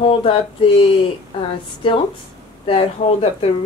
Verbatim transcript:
hold up the uh, stilts that hold up the